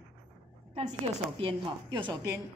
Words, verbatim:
但是右手边哈，右手边